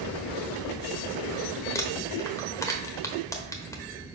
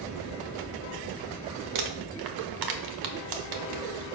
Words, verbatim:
(no speech)